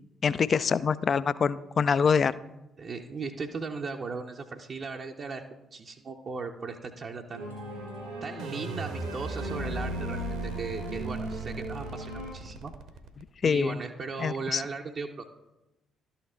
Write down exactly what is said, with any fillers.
enriquecer nuestra alma con, con algo de arte. Eh, y estoy totalmente de acuerdo con eso, Fer. Sí, la verdad que te agradezco muchísimo por, por esta charla tan, tan linda, amistosa sobre el arte, realmente, que, que bueno, sé que nos apasiona muchísimo. Y Sí, bueno, espero volver a es- hablar contigo pronto.